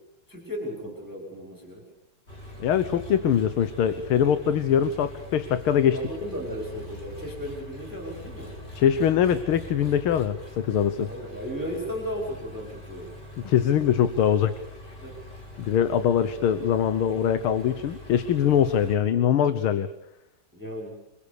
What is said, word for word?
Türkiye'nin kontrol altında olması gerek. Yani çok yakın bize sonuçta. Feribotla biz yarım saat kırk beş dakikada geçtik. Çeşme'nin dibindeki ada değil mi? Çeşme'nin evet direkt dibindeki ada. Sakız Adası. Yani Yunanistan daha uzak oradan çok. Kesinlikle çok daha uzak. Diğer adalar işte zamanında oraya kaldığı için. Keşke bizim olsaydı yani. İnanılmaz güzel yer. Yani.